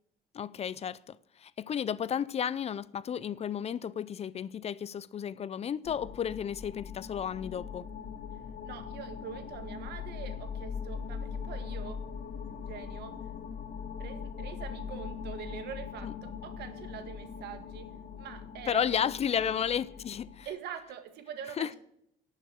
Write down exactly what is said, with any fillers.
Okay, certo. E quindi dopo tanti anni nonos ma tu in quel momento poi ti sei pentita e hai chiesto scusa in quel momento, oppure te ne sei pentita solo anni dopo? No, io in quel momento a mia madre ho chiesto ma perché poi io, genio, res resami conto dell'errore Mh. fatto, ho cancellato i messaggi, ma Però erano gli altri li avevano letti. Esatto, si potevano